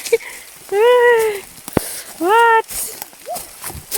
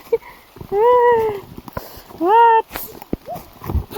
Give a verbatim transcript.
What?